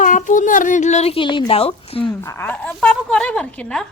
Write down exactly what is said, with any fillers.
പാപ്പു എന്ന് പറഞ്ഞിട്ടുള്ളൊരു കിളി ഉണ്ടാവും. പാപ്പ കൊറേ പറിക്കണ്ട,